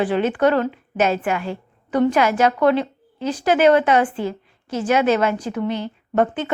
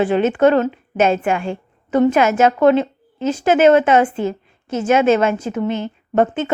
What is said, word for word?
प्रज्वलित करून द्यायचं आहे. तुमच्या ज्या कोणी इष्टदेवता असतील की ज्या देवांची तुम्ही भक्ती